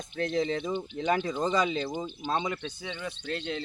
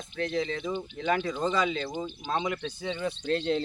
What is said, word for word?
Spray చేయలేదు, ఎలాంటి రోగాలు లేవు, మామూలు పెస్టిసైడ్ కూడా స్ప్రే చేయలేదు.